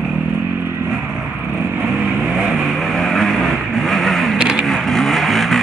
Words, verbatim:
(no speech)